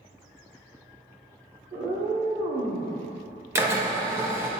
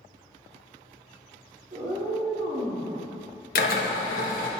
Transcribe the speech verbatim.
(no speech)